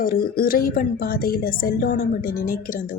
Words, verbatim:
ஒரு இறைவன் பாதையில் செல்லணும் என்று நினைக்கிற அந்த